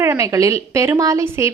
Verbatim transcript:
கிழமைகளில் பெருமாளை சேவை